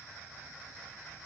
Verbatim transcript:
(no speech)